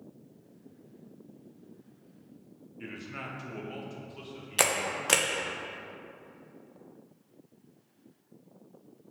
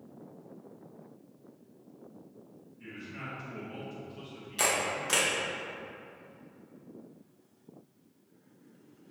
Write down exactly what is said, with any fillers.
It is not to a multiplicity.